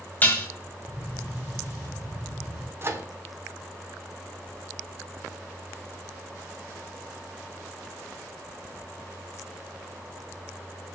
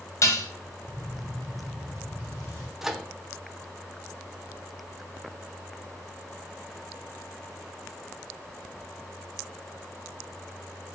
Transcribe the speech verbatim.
(no speech)